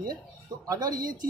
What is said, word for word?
है। तो अगर ये चीज़